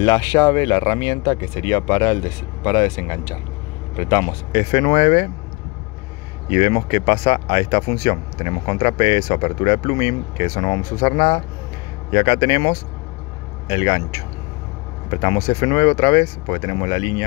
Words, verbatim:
la llave, la herramienta que sería para, el des para desenganchar. Apretamos F nueve y vemos que pasa a esta función. Tenemos contrapeso, apertura de plumín, que eso no vamos a usar nada. Y acá tenemos el gancho. Apretamos F nueve otra vez porque tenemos la línea